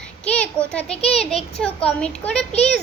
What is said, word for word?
কে কোথা থেকে দেখছো কমেন্ট করে প্লিজ